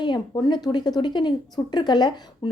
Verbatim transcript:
என் பொண்ணை துடிக்க துடிக்க நீ சுற்றுக்கல.